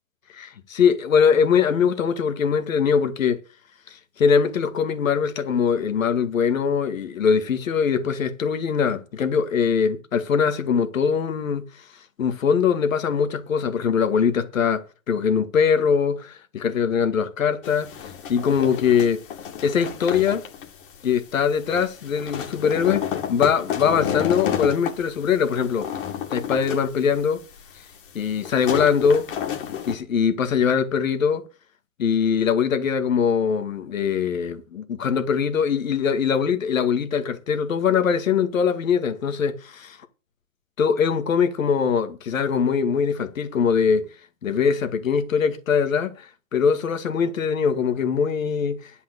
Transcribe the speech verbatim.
Sí, bueno, es muy, a mí me gusta mucho porque es muy entretenido, porque generalmente los cómics Marvel está como el malo es bueno, y el edificio y después se destruye y nada. En cambio, eh, Alfona hace como todo un, un fondo donde pasan muchas cosas. Por ejemplo, la abuelita está recogiendo un perro, el cartero está entregando las cartas, y como que esa historia que está detrás del superhéroe va, va avanzando con la misma historia del superhéroe. Por ejemplo, está Spider-Man peleando y sale volando y, y pasa a llevar al perrito y la abuelita queda como eh, buscando al perrito y, y la, y la abuelita, y la abuelita, el cartero, todos van apareciendo en todas las viñetas. Entonces, todo es un cómic como quizás algo muy, muy infantil, como de, de ver esa pequeña historia que está detrás, pero eso lo hace muy entretenido, como que es muy,